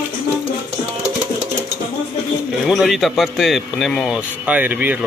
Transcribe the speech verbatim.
En una ollita aparte ponemos a hervir